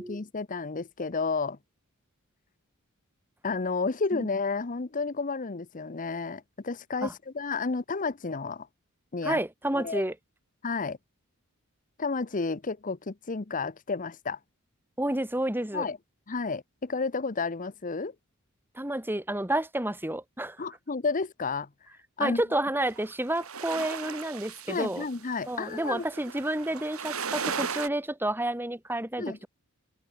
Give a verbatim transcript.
勤してたんですけど、あの、お昼ね、本当に困るんですよね。私、会社あ、が、あの、田町の、にあっはい、田て、町はい。田町、結構キッチンカー来てました。多いです、多いです。はい。はい。行かれたことあります？田町、あの、出してますよ。あ、本当ですか？はい、あの、ちょっと離れて芝公園寄りなんですけはい、はど、い、はい。あそうでも私自分で電車使って途中でちょっと早めに帰りたい時とか